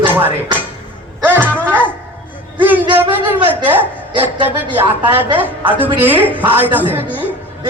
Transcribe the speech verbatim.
তোমারে এই শুনে তিনটে বেটির মধ্যে একটা বেটি আটায় দে আর দুই বেটি ফাইদাছে